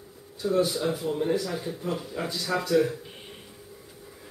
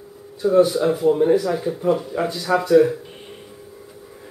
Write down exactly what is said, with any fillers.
Took us uh, four minutes. I could probably. I just have to